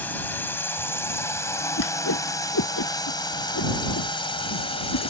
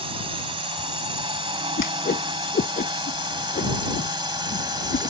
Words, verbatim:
(no speech)